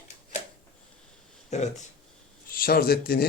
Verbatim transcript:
Evet. Şarj ettiğini